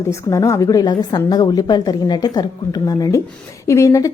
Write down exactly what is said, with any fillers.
తీసుకున్నాను. అవి కూడా ఇలాగే సన్నగా ఉల్లిపాయలు తరిగినట్టే తరుక్కుంటున్నానండి. ఇవి ఏంటంటే